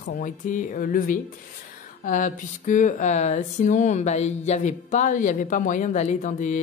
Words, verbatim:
ont été euh, levés. Euh, puisque euh, sinon, bah, il n'y avait pas, il n'y avait pas moyen d'aller dans des